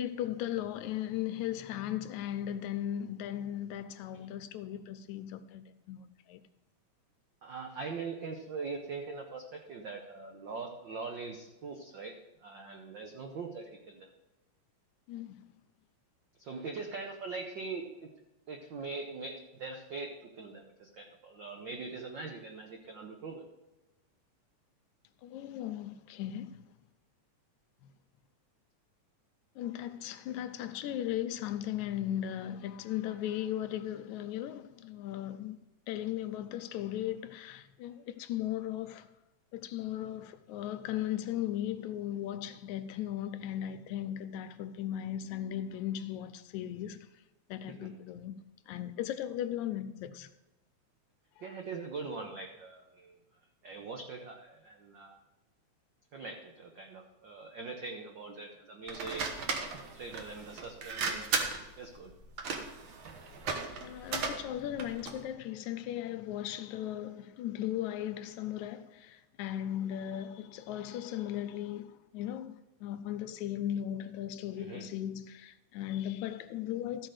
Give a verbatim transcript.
He took the law in his hands, and then then that's how the story proceeds of the Death Note, right? Uh, I mean, if you think in a perspective that uh, law law needs proofs, right? And there's no proof that he killed him. So it is kind of a like he it, it may make their fate to kill them. It is kind of a, or maybe it is a magic and magic cannot be proven. Oh, okay. Well, that's that's actually really something, and uh, it's in the way you are, uh, you know, uh, telling me about the story. It, it's more of it's more of uh, convincing me to watch Death Note, and I think that would be my Sunday binge watch series that I will be doing. And is it available on Netflix? Yeah, it is a good one. Like uh, I watched it uh, and uh, I liked it. Uh, kind of uh, everything about it, the music, thriller, and the suspense is good. Uh, which also reminds me that recently I watched the Blue Eyed Samurai, and uh, it's also similarly, you know, uh, on the same note, the story Mm-hmm. proceeds. And but Blue Eyed